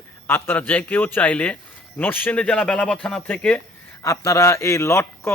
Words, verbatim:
আপনারা যে কেউ চাইলে নরসিংদী জেলা বেলাব থানা থেকে আপনারা এই লটক